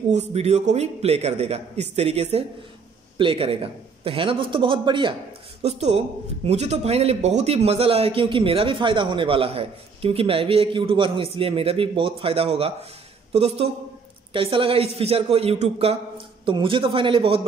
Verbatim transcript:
उस वीडियो को भी प्ले कर देगा, इस तरीके से प्ले करेगा। तो है ना दोस्तों बहुत बढ़िया। दोस्तों मुझे तो फाइनली बहुत ही मज़ा आया क्योंकि मेरा भी फ़ायदा होने वाला है, क्योंकि मैं भी एक यूट्यूबर हूँ, इसलिए मेरा भी बहुत फ़ायदा होगा। तो दोस्तों कैसा लगा इस फीचर को यूट्यूब का, तो मुझे तो फाइनली बहुत